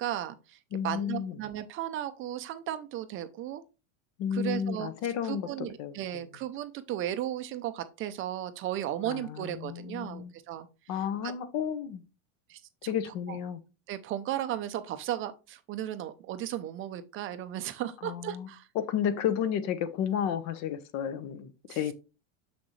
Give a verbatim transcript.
보니까 이렇게 만나고 음. 나면 편하고 상담도 되고 그래서 음. 아 새로운 것도 그분이 네 배우고. 그분도 또 외로우신 것 같아서 저희 어머님 아. 또래거든요. 그래서 아 아 어 시 되게 저기 밥 어 좋네요. 네 번갈아 가면서 밥 사 가 "오늘은 어 어디서 뭐 먹을까?" 이러면서 아. 어 근데 그분이 되게 고마워하시겠어요, 제